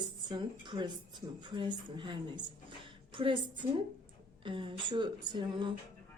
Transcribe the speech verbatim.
Preston, Preston, Preston her neyse. Preston e, şu serumunu